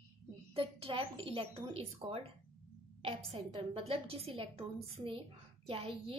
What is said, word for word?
the trapped electron is called app centre, मतलब जिस electrons ने क्या है ये